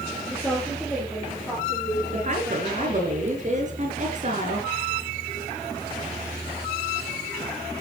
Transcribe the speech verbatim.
So if you can again talk to me. The piper, I believe, is an exile.